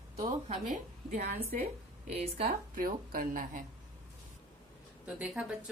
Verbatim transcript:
तो हमें ध्यान से इसका प्रयोग करना है। तो देखा बच्चों,